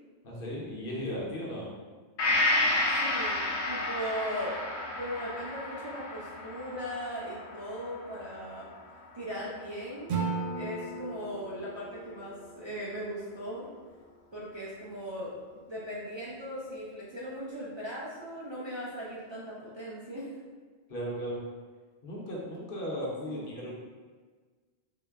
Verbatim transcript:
Ah, sí, y es divertido, ¿no? Sí, tipo, como depende mucho la postura y todo para tirar bien, es como la parte que más eh, me gustó, porque es como, dependiendo si flexiono mucho el brazo, no me va a salir tanta potencia. Claro, claro. Nunca, nunca pude tirar